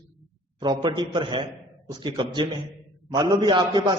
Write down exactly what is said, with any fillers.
Property पर है, उसके कब्जे में है। मान लो भी आपके पास